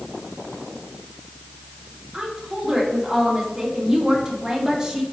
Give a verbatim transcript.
I told her it was all a mistake and you weren't to blame, but she